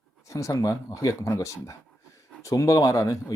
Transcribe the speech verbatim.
상상만 하게끔 하는 것입니다. 존버가 말하는